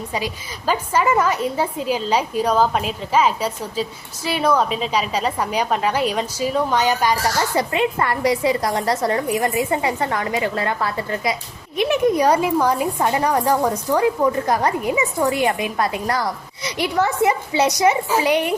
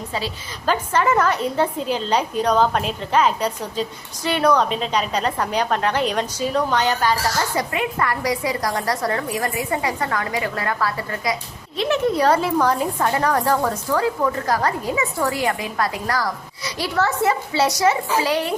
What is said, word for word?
சரி. பட் சடனா இந்த சீரியல்ல ஹீரோவா பண்ணிட்டு இருக்க ஆக்டர் சுர்ஜித் ஸ்ரீனு அப்படின்ற கேரக்டர்ல செம்மையா பண்றாங்க. ஈவன் ஸ்ரீனு மாயா பேருக்காக செப்பரேட் ஃபேன் பேஸே இருக்காங்கன்னு தான் சொல்லணும். ஈவன் ரீசெண்ட் டைம்ஸா நானுமே ரெகுலரா பார்த்துட்டு இருக்கேன். இன்னைக்கு இயர்லி மார்னிங் சடனா வந்து அவங்க ஒரு ஸ்டோரி போட்டிருக்காங்க. அது என்ன ஸ்டோரி அப்படின்னு பாத்தீங்கன்னா, it was a pleasure playing